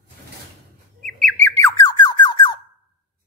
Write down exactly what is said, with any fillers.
(no speech)